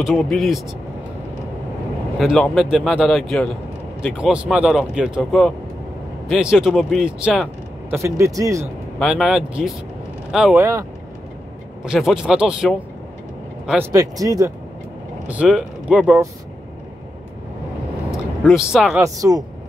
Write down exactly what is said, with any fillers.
Automobilistes, je viens de leur mettre des mains dans la gueule, des grosses mains dans leur gueule, tu vois quoi? Viens ici, automobiliste, tiens, t'as fait une bêtise, ma main de gif. Ah ouais, hein? Prochaine fois, tu feras attention. Respected the Guaboff. Le Sarasso.